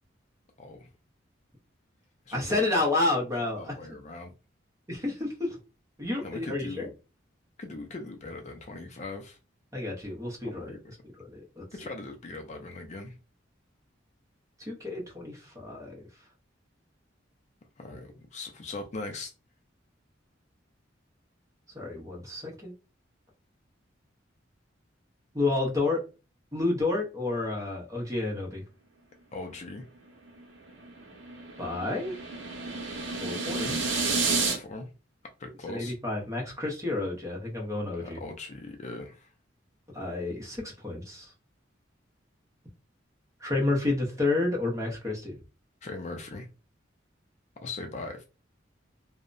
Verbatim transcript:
Oh. I said it out loud, bro. All the way around. You don't could do, sure? could do could do better than twenty-five. I got you. We'll speed run it. We'll speed run it. Let's try to just beat eleven again. two K twenty-five. All right. So what's up next? Sorry, one second. Lou Dort, Lou Dort, or uh, O G Anunoby? O G. By four. It's an eighty-five. Max Christie or O G? I think I'm going O G. Yeah, O G, yeah. By six points. Trey Murphy the third or Max Christie? Trey Murphy. I'll say by